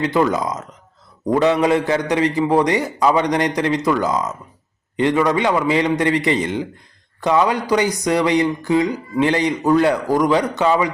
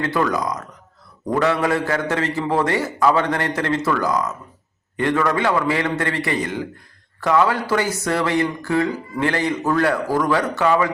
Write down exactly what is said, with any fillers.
தெரிவித்துள்ளார். ஊடகங்களுக்கு கருத்து தெரிவிக்கும் போதே அவர் இதனை தெரிவித்துள்ளார். இது தொடர்பில் அவர் மேலும் தெரிவிக்கையில், காவல்துறை சேவையின் கீழ் நிலையில் உள்ள ஒருவர் காவல்